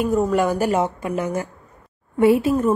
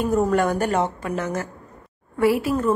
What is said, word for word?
Waiting ரூமில் வந்து lock பண்ணாங்க. Waiting room